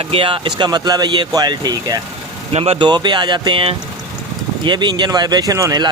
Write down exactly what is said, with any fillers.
गया, इसका मतलब है ये कॉइल ठीक है। नंबर दो पे आ जाते हैं, ये भी इंजन वाइब्रेशन होने लग